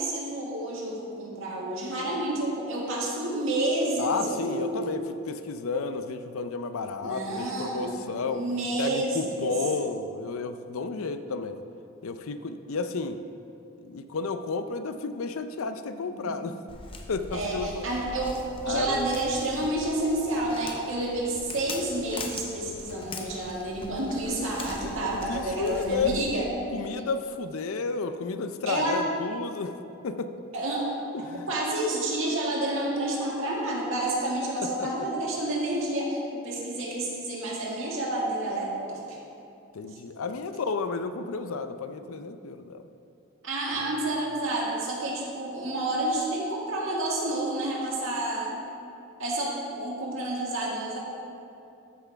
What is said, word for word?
se for hoje eu vou comprar hoje. Raramente eu, eu passo meses. Ah, sim, eu também fico pesquisando, vejo quando é mais barato, não, vejo promoção, meses. Pego cupom, eu, eu dou um jeito também. Eu fico, e assim, e quando eu compro eu ainda fico meio chateado de ter comprado. É, a, eu, geladeira é extremamente essencial, né? Eu levei seis meses pesquisando na geladeira, enquanto isso a Rafa tava trabalhando com minha amiga. Comida fudeu, comida estragando tudo. Quase esse dia a geladeira não prestava pra nada. Basicamente ela só tava gastando energia. Eu pesquisei, pesquisei, mas a minha geladeira ela é top. Entendi. A minha é boa, mas eu comprei usada, eu paguei trezentos euros dela. Ah, antes era usada, só que tipo, uma hora a gente tem que comprar um negócio novo, né? Repassar. É só comprando de usado, usado.